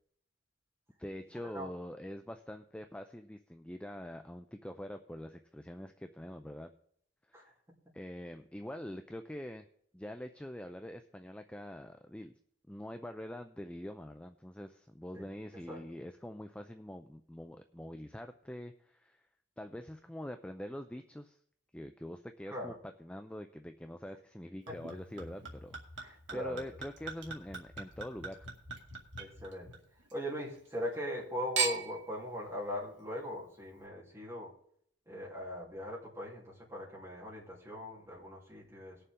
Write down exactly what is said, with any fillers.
De Bueno, no. hecho, es bastante fácil distinguir a, a un tico afuera por las expresiones que tenemos, ¿verdad? Eh, igual, creo que ya el hecho de hablar español acá, di, no hay barrera del idioma, ¿verdad? Entonces, vos Sí, venís y exacto. es como muy fácil mo- mo- movilizarte. Tal vez es como de aprender los dichos, que, que vos te quedas como Claro, patinando de que, de que no sabes qué significa o algo así, ¿verdad? Pero, pero eh, claro. creo que eso es en, en, en todo lugar. Excelente. Oye Luis, ¿será que puedo, vo- podemos vol- hablar luego si me decido eh, a viajar a tu país? Entonces, para que me des orientación de algunos sitios y eso.